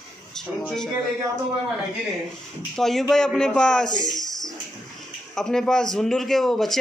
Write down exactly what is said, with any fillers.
तो अयूब भाई अपने पास अपने पास झुंडुर के वो बच्चे